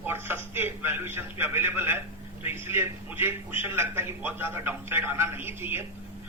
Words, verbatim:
और सस्ते वैल्यूएशंस पे अवेलेबल है, तो इसलिए मुझे क्वेश्चन लगता है कि बहुत ज्यादा डाउनसाइड आना नहीं चाहिए।